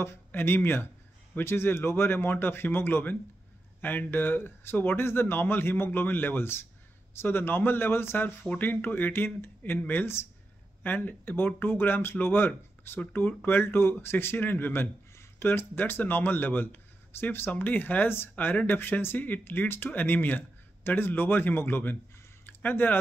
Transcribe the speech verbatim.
of anemia, which is a lower amount of hemoglobin. And uh, so what is the normal hemoglobin levels? So the normal levels are fourteen to eighteen in males and about two grams lower, so twelve to sixteen in women. So that's, that's the normal level. So if somebody has iron deficiency, it leads to anemia, that is lower hemoglobin. And there are